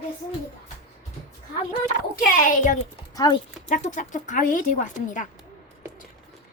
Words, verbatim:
됐습니다. 가위. 오케이. 여기 가위. 싹둑싹둑 가위 들고 왔습니다.